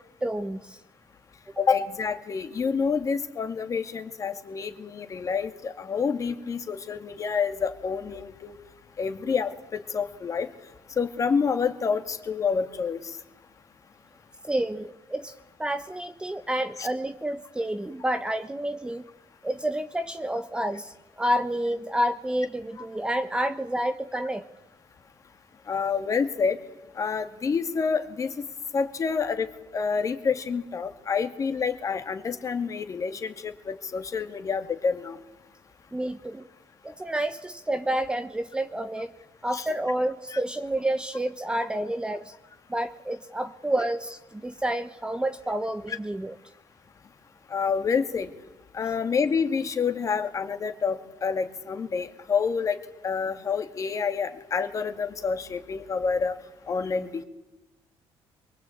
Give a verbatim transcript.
tones. Exactly. You know, this conversations has made me realize how deeply social media is uh, owned into every aspects of life. So from our thoughts to our choice. Same. It's fascinating and a little scary, but ultimately, it's a reflection of us, our needs, our creativity, and our desire to connect. Uh, well said. Uh, these, uh, this is such a ref- uh, refreshing talk. I feel like I understand my relationship with social media better now. Me too. It's nice to step back and reflect on it. After all, social media shapes our daily lives, but it's up to us to decide how much power we give it. Uh, well said. Uh, maybe we should have another talk uh, like someday. How like uh, how A I and algorithms are shaping our uh, online behavior.